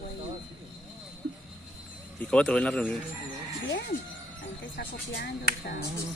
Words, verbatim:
¿Y cómo te fue en la reunión? Bien, la gente está copiando, está